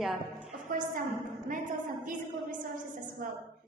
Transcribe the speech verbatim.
Yeah. Of course, some mental, some physical resources as well.